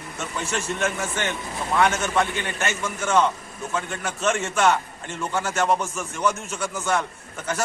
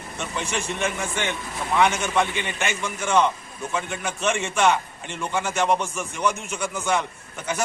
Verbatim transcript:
तर पैसे शिल्लक नसेल तर महानगरपालिकेने टॅक्स बंद करा, लोकांकडनं कर घेता आणि लोकांना त्याबाबत जर सेवा देऊ शकत नसाल तर कशा